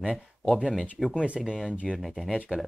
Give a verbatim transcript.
né? Obviamente, eu comecei ganhando dinheiro na internet, galera,